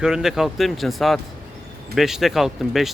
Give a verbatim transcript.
köründe kalktığım için saat beşte kalktım. beş